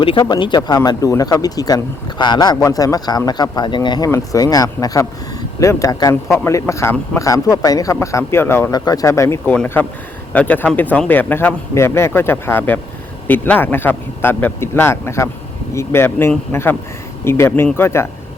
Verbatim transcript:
สวัสดีครับวันนี้จะพามาดูนะครับวิธีการผ่ารากบอนไซมะขามนะครับผ่ายังไงให้มันสวยงามนะครับเริ่มจากการเพาะเมล็ดมะขามมะขามทั่วไปนี่ครับมะขามเปรี้ยวเราแล้วก็ใช้ใบมีดโกนนะครับเราจะทำเป็นสองแบบนะครับแบบแรกก็จะผ่าแบบติดรากนะครับตัดแบบติดรากนะครับอีกแบบหนึ่งนะครับอีกแบบหนึ่งก็จะ